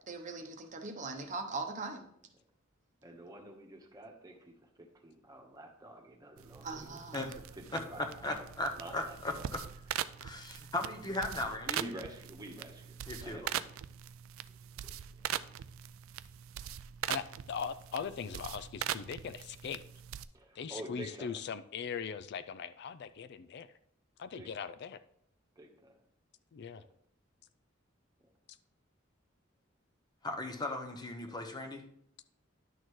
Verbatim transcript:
They really do think they're people, and they talk all the time. And the one that we just got thinks he's a fifteen-pound lapdog. He doesn't know. Uh-huh. How many do you have now, Randy? We rescue. We rescue. You too. And the other things about huskies too, they can escape. They oh, squeeze through some areas. Like I'm like, how'd they get in there? How'd they big get time. out of there? Big time. Yeah. How, are you settling into your new place, Randy?